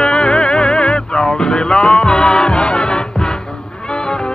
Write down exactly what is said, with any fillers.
all the day long.